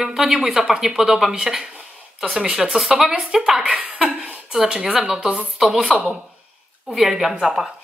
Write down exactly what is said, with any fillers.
To nie mój zapach, nie podoba mi się. To sobie myślę, co z tobą jest nie tak? To znaczy nie ze mną, to z tą osobą. Uwielbiam zapach.